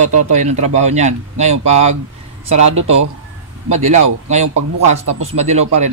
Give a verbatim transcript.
Ito, ito, yun ang trabaho niyan. Ngayon, pag sarado to, madilaw. Ngayon, pag bukas, tapos madilaw pa rin,